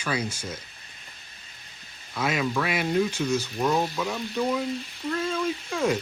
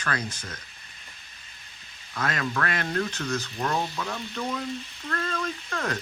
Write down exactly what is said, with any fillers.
train set. I am brand new to this world, but I'm doing really good.